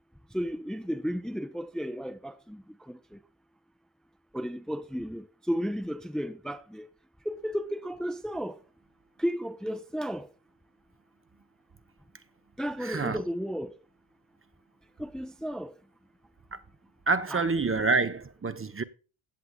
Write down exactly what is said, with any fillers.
So you, if they bring if they deport you and your wife back to the country, or they deport you alone, so will you leave your children back there? You need to pick up yourself. Pick up yourself. That's not the end of the world. Pick up yourself. Actually, you're right, but it's